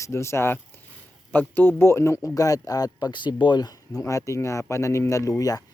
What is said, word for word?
dun sa pagtubo ng ugat at pagsibol ng ating uh, pananim na luya.